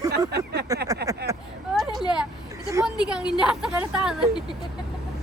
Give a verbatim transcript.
Oh, itu pun di kang indah, tak ada tanah.